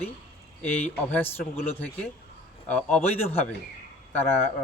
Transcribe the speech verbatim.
এই অভয়াশ্রমগুলো থেকে অবৈধভাবে তারা